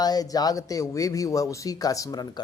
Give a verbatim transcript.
जागते हुए भी वह उसी का स्मरण कर